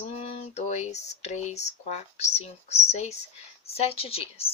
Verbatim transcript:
Um, dois, três, quatro, cinco, seis, sete dias.